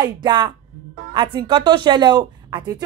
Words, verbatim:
ìdá àti nǹkan tó ṣẹlẹ̀ o àti